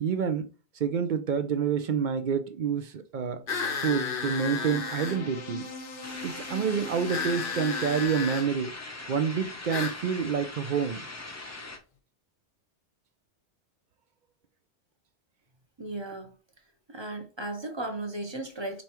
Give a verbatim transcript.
Even second to third generation migrate use uh, food to maintain identity. It's amazing how the taste can carry a memory. One bit can feel like a home. Yeah, and as the conversation stretched